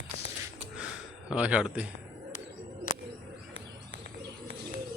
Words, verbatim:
ਆ ਛੱਡ ਤੇ